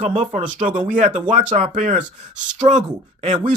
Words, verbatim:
come up from the struggle, and we had to watch our parents struggle, and we